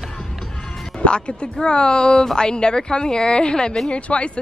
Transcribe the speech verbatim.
Back at the Grove. I never come here and I've been here twice.